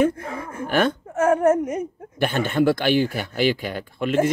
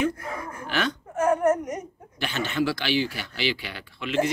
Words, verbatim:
ها أرني دحين دحين بق أيوكا أيوكا خلي